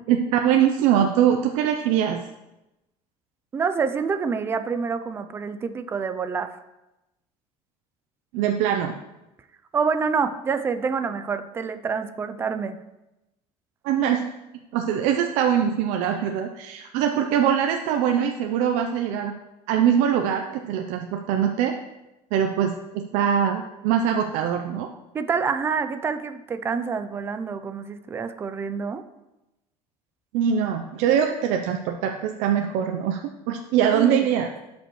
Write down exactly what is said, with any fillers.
Está buenísimo. ¿Tú tú qué elegirías? No sé, siento que me iría primero como por el típico de volar. De plano. O bueno, no, ya sé, tengo uno mejor, teletransportarme. Ándale. O sea, eso está buenísimo, la verdad. O sea, porque volar está bueno y seguro vas a llegar al mismo lugar que teletransportándote, pero pues está más agotador, ¿no? ¿Qué tal? Ajá, ¿qué tal que te cansas volando como si estuvieras corriendo? Y no, yo digo que teletransportarte está mejor, ¿no? Uy, ¿y a dónde Sí. irías?